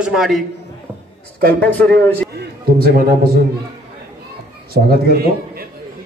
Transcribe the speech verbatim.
महाडिक कल्पक सूर्यवंशी तुमचे मनापासून स्वागत करतो।